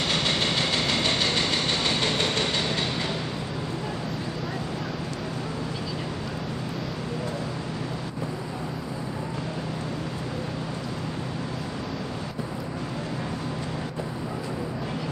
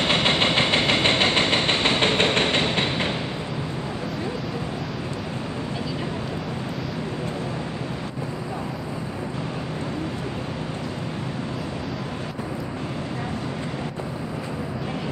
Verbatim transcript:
(no speech)